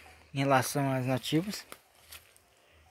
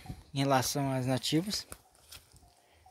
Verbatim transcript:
em relação às nativas.